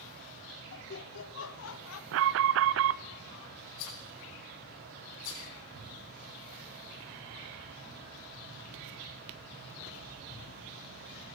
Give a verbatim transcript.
(no speech)